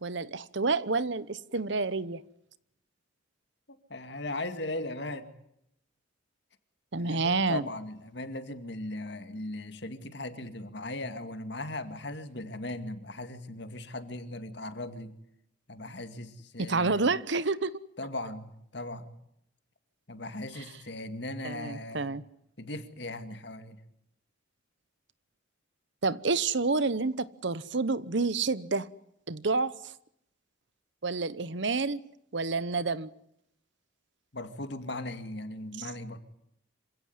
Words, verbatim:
ولا الاحتواء ولا الاستمرارية؟ انا عايز الاقي الامان. الامان تمام. طبعا، الامان لازم ال- ال- شريكة حياتي اللي تبقى معايا او انا معاها ابقى حاسس بالامان، ابقى حاسس ان مفيش حد يقدر يتعرض لي، ابقى حاسس يتعرض آه، لك. طبعا طبعا، ابقى حاسس ان تمام انا تمام. بدفء يعني حواليها. طب ايه الشعور اللي انت بترفضه بشدة؟ الضعف ولا الإهمال ولا الندم؟ برفضه بمعنى ايه؟ يعني بمعنى ايه برفضه؟